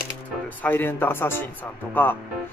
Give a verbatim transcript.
サイレントアサシンさんとか、